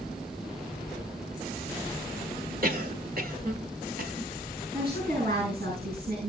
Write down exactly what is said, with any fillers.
Catch look at allowed himself to be smitten